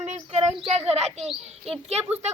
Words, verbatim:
आंबेडकरांच्या घरात इतके पुस्तक